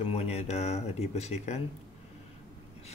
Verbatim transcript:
semuanya dah dibersihkan.